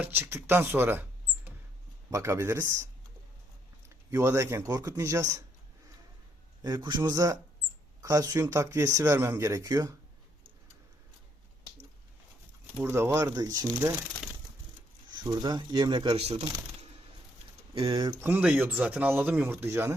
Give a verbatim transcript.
çıktıktan sonra bakabiliriz. Yuvadayken korkutmayacağız. E, kuşumuza kalsiyum takviyesi vermem gerekiyor. Burada vardı içinde. Şurada yemle karıştırdım. E, kum da yiyordu zaten, anladım yumurtlayacağını.